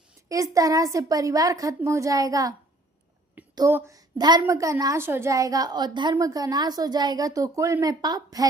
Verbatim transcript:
इस तरह से परिवार खत्म हो जाएगा तो धर्म का नाश हो जाएगा, और धर्म का नाश हो जाएगा तो कुल में पाप फैल